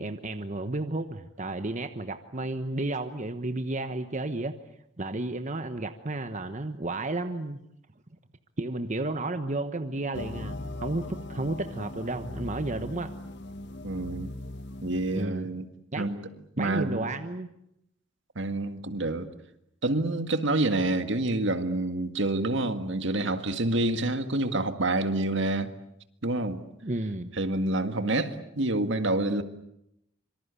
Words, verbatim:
em em là người không biết hút thuốc nè, trời đi net mà gặp mấy đi đâu cũng vậy luôn, đi pizza hay đi chơi gì á là đi em nói anh gặp ha là nó quại lắm, chịu mình chịu đâu nổi, làm vô cái mình đi ra liền à, không có không có tích hợp được đâu, anh mở giờ đúng á. Ừ. Vì ừ. Ăn, bán nhiều đồ ăn ăn cũng được. Tính kết nối vậy nè, kiểu như gần trường đúng không, gần trường đại học thì sinh viên sẽ có nhu cầu học bài đồ nhiều nè đúng không. Ừ. Thì mình làm phòng net, ví dụ ban đầu